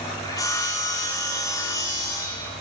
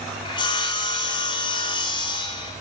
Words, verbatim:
(no speech)